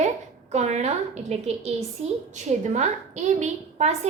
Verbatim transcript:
કર્ણ એટલે કે એસી છેદમાં એ બી પાસે